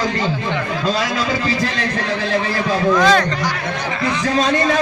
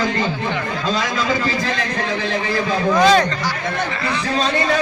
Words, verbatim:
हमारा नंबर पीछे लगे लगे ये बाबू।